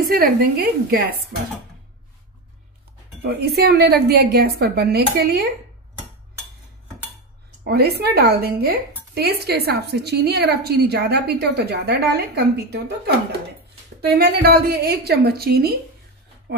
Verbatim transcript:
इसे रख देंगे गैस पर। तो इसे हमने रख दिया गैस पर बनने के लिए और इसमें डाल देंगे टेस्ट के हिसाब से चीनी। अगर आप चीनी ज्यादा पीते हो तो ज्यादा डालें, कम पीते हो तो कम डालें। तो ये मैंने डाल दिया एक चम्मच चीनी